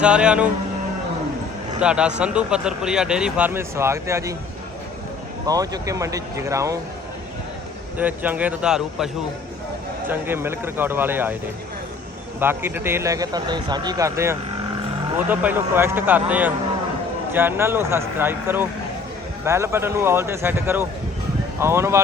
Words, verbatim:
ਸਾਰਿਆਂ ਨੂੰ ਤੁਹਾਡਾ ਸੰਧੂ ਪੱਧਰਪੁਰੀਆ ਡੇਅਰੀ ਫਾਰਮ ਵਿੱਚ ਸਵਾਗਤ ਹੈ ਜੀ। ਪਹੁੰਚ ਚੁੱਕੇ ਮੰਡੀ ਜਗਰਾਉਂ ਤੇ ਚੰਗੇ ਦੁਧਾਰੂ ਪਸ਼ੂ ਚੰਗੇ ਮਿਲਕ ਰਿਕਾਰਡ ਵਾਲੇ ਆਏ ਨੇ। ਬਾਕੀ ਡਿਟੇਲ ਲੈ ਕੇ ਤੁਹਾਨੂੰ ਸਾਂਝੀ ਕਰਦੇ ਹਾਂ। ਉਹ ਤੋਂ ਪਹਿਲਾਂ ਰਿਕੁਐਸਟ ਕਰਦੇ ਹਾਂ ਚੈਨਲ ਨੂੰ ਸਬਸਕ੍ਰਾਈਬ ਕਰੋ, ਬੈਲ ਬਟਨ ਨੂੰ ਆਲ ਤੇ ਸੈੱਟ ਕਰੋ। ਆਉਣ ਵਾਲੇ